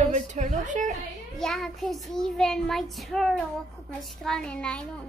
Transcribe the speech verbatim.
Have a turtle shirt? Yeah, because even my turtle was gone and I don't